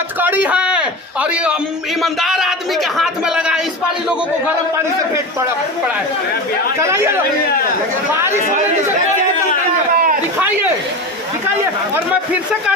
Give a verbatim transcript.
कड़ी है और ईमानदार आदमी के हाथ में लगा है। इस बार इन लोगों को गर्म पानी से फेंक पड़ा पड़ा है। चलाइए बारिश दिखाइए दिखाइए और मैं फिर से